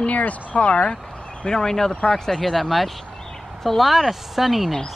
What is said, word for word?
Nearest park. We don't really know the parks out here that much. It's a lot of sunniness.